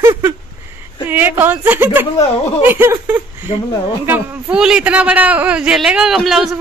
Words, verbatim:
ये कौन सा गमला हो? गमला हो? फूल इतना बड़ा झेलेगा गमला उस